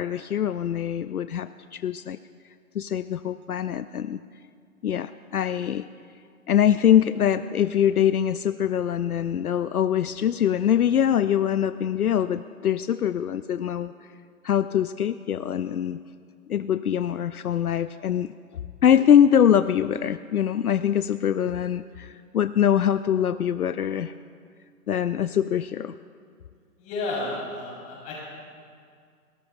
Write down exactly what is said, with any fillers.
the hero when they would have to choose like to save the whole planet. And yeah, I and I think that if you're dating a supervillain, then they'll always choose you, and maybe yeah, you'll end up in jail, but they're supervillains. They'll know how to escape jail, and then it would be a more fun life. And I think they'll love you better. You know, I think a supervillain would know how to love you better than a superhero. Yeah, uh, I